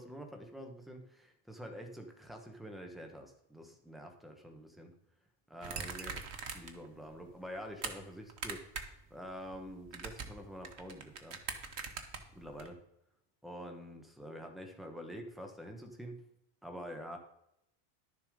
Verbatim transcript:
Barcelona fand ich immer so ein bisschen, dass du halt echt so krasse Kriminalität hast. Das nervt halt schon ein bisschen. Ähm, Liebe und bla bla. Aber ja, die Stadt für sich ist cool. Ähm, die beste Freundin von meiner Frau, die lebt da. Mittlerweile. Und äh, wir hatten echt mal überlegt, fast dahin zu ziehen. Aber ja,